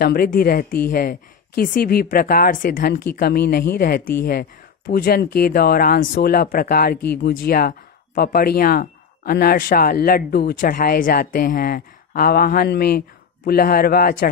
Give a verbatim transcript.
समृद्धि रहती है। किसी भी प्रकार से धन की कमी नहीं रहती है। पूजन के दौरान सोलह प्रकार की गुजिया, पपड़ियाँ, अनरसा, लड्डू चढ़ाए जाते हैं। आवाहन में पुलहरवा चढ़ा